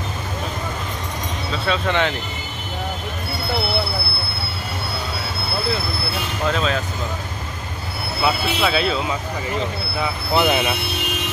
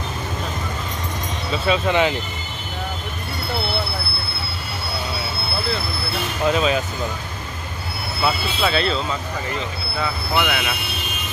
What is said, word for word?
Nag-shelf siya na yan eh. Ba't hindi kita uwalan niya? ভালো হচ্ছে না? আরে ভাই আসছে বলা। Mask লাগাইও, mask লাগাইও। এটা পাওয়া যায় না।